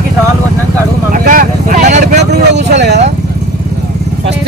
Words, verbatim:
సవాల్ వచ్చినాక అడుగు. నడిపేప్పుడు కూడా కూర్చోలే కదా ఫస్ట్